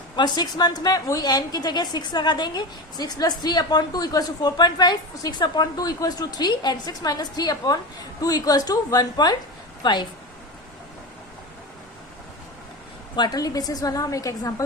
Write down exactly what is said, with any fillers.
और six month में वही एन की जगह सिक्स लगा देंगे, six plus three upon two equals to four point five, six upon two equals to three and six minus three upon two equals to one point five. Quarterly basis वाला हम एक example